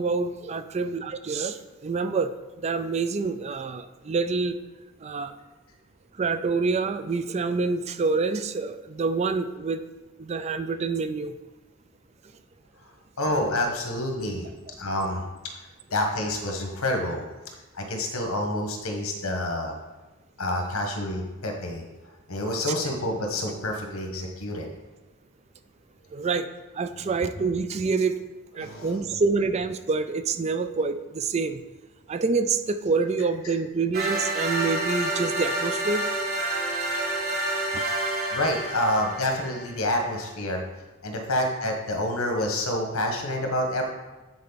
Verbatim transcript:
about our trip last year, remember that amazing uh, little uh, trattoria we found in Florence, uh, the one with the handwritten menu? Oh, absolutely. Um, that place was incredible. I can still almost taste the uh, cashew pepe. And it was so simple but so perfectly executed. Right, I've tried to recreate it at home so many times, but it's never quite the same. I think it's the quality of the ingredients and maybe just the atmosphere. Right, uh, definitely the atmosphere and the fact that the owner was so passionate about ev-